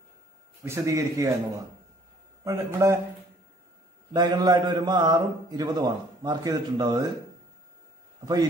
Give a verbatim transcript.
വിശദീകരിക്കുക എന്നുള്ളതാണ്. ഇവിടെ ഡയഗണലായിട്ട് വരുമ്പോൾ ആറും ഇരുപതുമാണ് മാർക്ക് ചെയ്തിട്ടുണ്ടാവുന്നത്. അപ്പോൾ